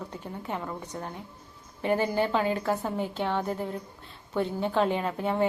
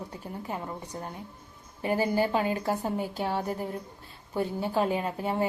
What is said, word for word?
പ്രവർത്തിക്കുന്നു ക്യാമറ പിടിച്ചതാണ്. പിന്നെ തന്നെ പണിയെടുക്കാൻ സമ്മതിക്കാതെ ഇതൊരു പൊരിഞ്ഞ കളിയാണ്. അപ്പോൾ ഞാൻ